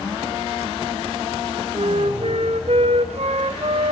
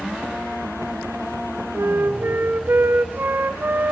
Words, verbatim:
(no speech)